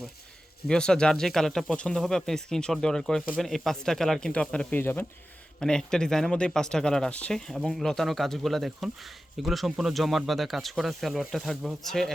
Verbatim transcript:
ভিউয়ার্সরা যার যে কালারটা পছন্দ হবে আপনি স্ক্রিনশট দিয়ে অর্ডার করে ফেলবেন। এই পাঁচটা কালার কিন্তু আপনারা পেয়ে যাবেন, মানে একটা ডিজাইনের মধ্যে এই পাঁচটা কালার আসছে। এবং লতানো কাজগুলো দেখুন, এগুলো সম্পূর্ণ জমাট বাঁধা কাজ করা। সালোয়ারটা থাকবে হচ্ছে